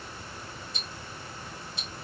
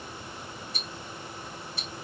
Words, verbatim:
(no speech)